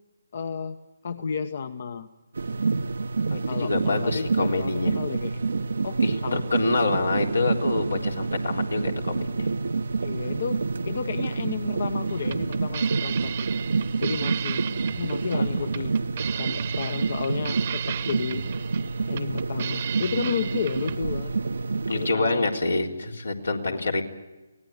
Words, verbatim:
uh, Kaguya-sama. Oh, itu kalau juga bagus sih komedinya. Oh, ih, terkenal malah itu, aku baca sampai tamat juga itu komiknya. Iya, itu itu kayaknya anime pertama aku deh, anime pertama aku nonton. Jadi masih masih lah ngikuti sampai sekarang, soalnya tetap jadi anime pertama. Itu kan lucu ya, lucu banget. Lucu banget sih tentang cerita